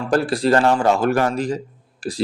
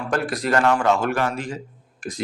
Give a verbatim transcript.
किसी का नाम राहुल गांधी है,